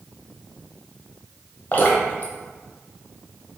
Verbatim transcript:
(no speech)